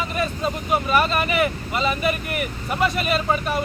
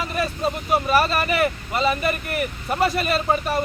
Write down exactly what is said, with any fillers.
కాంగ్రెస్ ప్రభుత్వం రాగానే వాళ్ళందరికీ సమస్యలు ఏర్పడతా